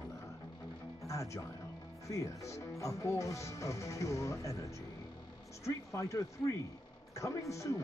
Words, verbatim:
Agile, fierce, a force of pure energy. Street Fighter three, coming soon.